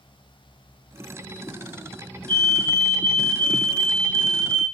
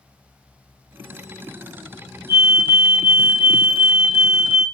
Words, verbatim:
(no speech)